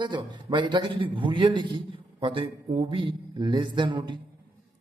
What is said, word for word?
তাই তো? বা এটাকে যদি ঘুরিয়ে লিখি অতএব ও বি লেস দ্যান ওডি,